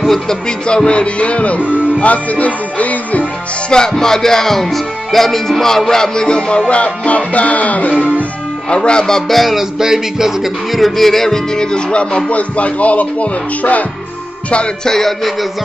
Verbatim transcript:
with the beats already in them. I said this is easy. Slap my downs. That means my rap, nigga. My rap, my balance. I rap my balance, baby, because the computer did everything and just rap my voice like all up on a track. Try to tell y'all niggas